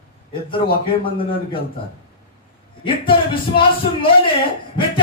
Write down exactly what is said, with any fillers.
ఇద్దరు ఒకే మందిరానికి వెళ్తారు. ఇద్దరు విశ్వాసంలోనే